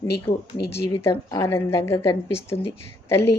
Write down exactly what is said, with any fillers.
నీకు నీ జీవితం ఆనందంగా కనిపిస్తుంది. తల్లి,